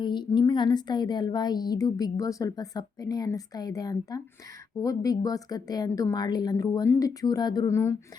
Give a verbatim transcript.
ನಿಮಗೆ ಅನ್ನಿಸ್ತಾ ಇದೆ ಅಲ್ವಾ ಇದು ಬಿಗ್ ಬಾಸ್ ಸ್ವಲ್ಪ ಸಪ್ಪೆನೇ ಅನ್ನಿಸ್ತಾ ಇದೆ ಅಂತ. ಹೋದ ಬಿಗ್ ಬಾಸ್ ಕತೆ ಅಂತೂ ಮಾಡಲಿಲ್ಲ ಅಂದರು ಒಂದು ಚೂರಾದ್ರೂ